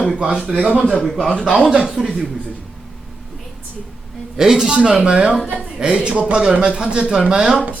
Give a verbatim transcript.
하고 있고 아직도 내가 먼저 하고 있고 아직도 나 혼자 소리 들고 있어 지금. H. H씨는 얼마예요? H 곱하기 얼마예요? 탄젠트 얼마예요?